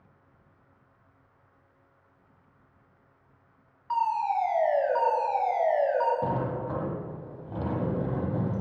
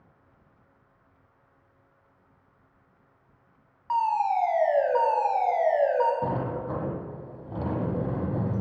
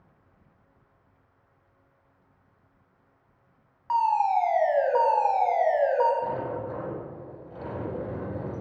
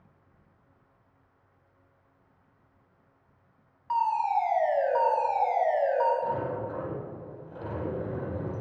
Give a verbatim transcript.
(no speech)